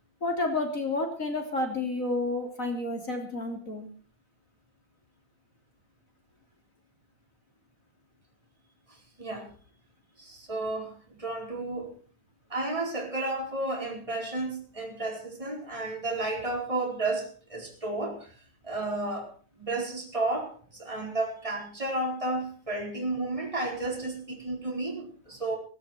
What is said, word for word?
What about you? What kind of art do you find yourself drawn to? Yeah. So drawn to. I am a sucker of uh, impressions, impressionism, and the light of a brush store, uh, brush strokes, and the capture of the felting moment. I just speaking to me. So